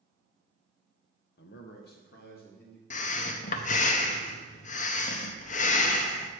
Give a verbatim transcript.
A murmur of surprise and indignation.